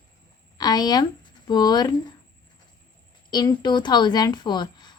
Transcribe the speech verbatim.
I am born in two thousand four.